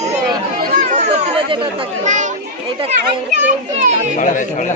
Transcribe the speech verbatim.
এইটা